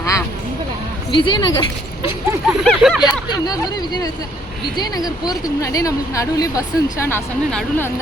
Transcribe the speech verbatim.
விஜயநகர் விஜயநகர் விஜயநகர் போகிறதுக்கு முன்னாடியே நம்மளுக்கு நடுவுலேயே பஸ் இருந்துச்சா. நான் சொன்னேன் நடுவில் வந்து